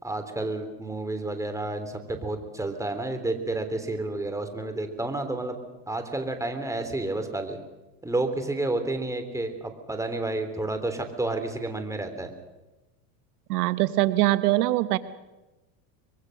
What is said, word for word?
आजकल मूवीज वगैरह इन सब पे बहुत चलता है ना, ये देखते रहते सीरियल वगैरह, उसमें मैं देखता हूँ ना, तो मतलब आजकल का टाइम ना ऐसे ही है बस खाली। लोग किसी के होते ही नहीं है कि अब पता नहीं भाई, थोड़ा तो शक तो हर किसी के मन में रहता है। हाँ, तो शक जहाँ पे हो ना वो